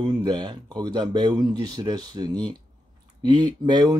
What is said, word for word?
매운데 거기다 매운 짓을 했으니 이 매운